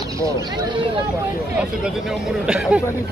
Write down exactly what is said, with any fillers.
Bon. Ah, c'est bien, on